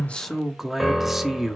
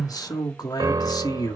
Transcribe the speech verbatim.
I'm so glad to see you.